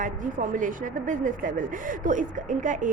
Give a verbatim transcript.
Ji formulation at the business level. तो इसका इनका